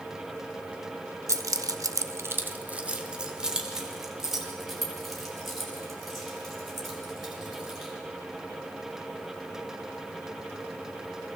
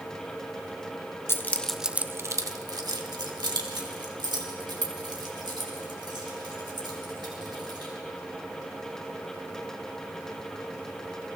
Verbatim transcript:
(no speech)